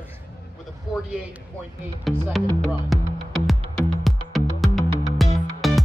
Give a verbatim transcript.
with a forty-eight point eight second run.